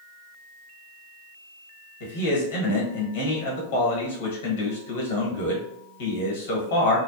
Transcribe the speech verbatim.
If he is eminent in any of the qualities which conduce to his own good, he is, so far,